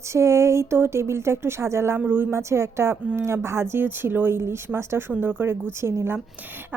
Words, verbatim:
সেই তো টেবিলটা একটু সাজালাম, রুই মাছের একটা ভাজিও ছিল, ইলিশ মাছটা সুন্দর করে গুছিয়ে নিলাম।